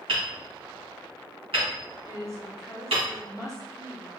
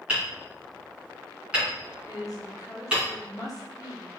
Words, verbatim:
It is because it must be